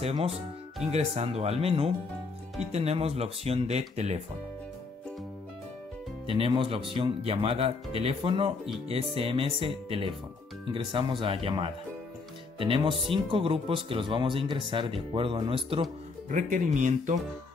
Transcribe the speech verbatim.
hacemos ingresando al menú y tenemos la opción de teléfono. Tenemos la opción llamada teléfono y S M S teléfono. Ingresamos a llamada. Tenemos cinco grupos que los vamos a ingresar de acuerdo a nuestro requerimiento